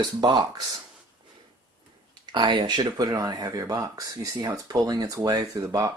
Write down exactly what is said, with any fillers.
this box. I uh, should have put it on a heavier box. You see how it's pulling its way through the box?